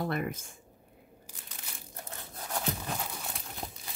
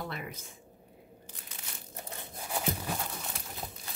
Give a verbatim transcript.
colors.